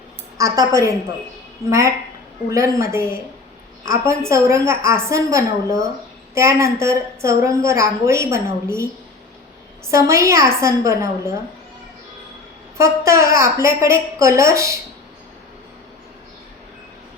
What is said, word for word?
आतापर्यंत मॅट उलनमध्ये आपण चौरंग आसन बनवलं, त्यानंतर चौरंग रांगोळी बनवली, समई आसन बनवलं. फक्त आपल्याकडे कलश